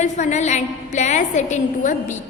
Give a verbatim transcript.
funnel and place it into a beaker.